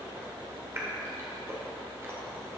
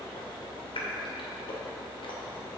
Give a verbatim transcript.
(no speech)